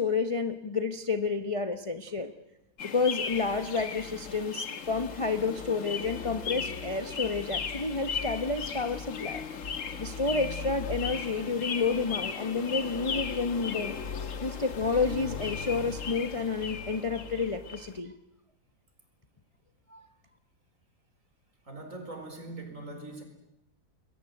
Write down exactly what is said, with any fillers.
storage and grid stability are essential because large battery systems, pumped hydro storage, and compressed air storage actually help stabilize power supply. They store extra energy during low demand and then they use it when needed. These technologies ensure a smooth and uninterrupted electricity. Another promising technology is